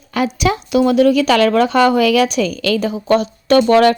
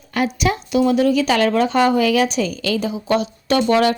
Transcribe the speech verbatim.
আচ্ছা, তোমাদেরও কি তালের বড়া খাওয়া হয়ে গেছে? এই দেখো কত বড়